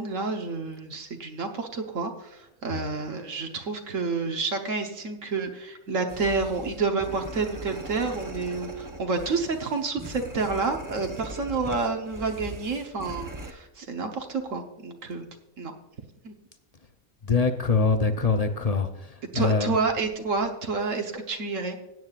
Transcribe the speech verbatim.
Là, je c'est du n'importe quoi. Heu, je trouve que chacun estime que la terre on ils doivent avoir telle ou telle terre, on est on va tous être en dessous de cette terre-là, heu, personne aura ne va gagner, enfin, c'est n'importe quoi. Donc heu, non. D'accord, d'accord, d'accord. Et toi Heu, toi et toi toi, est-ce que tu irais?